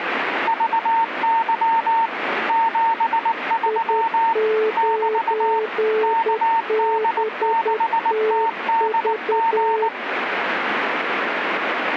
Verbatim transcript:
(no speech)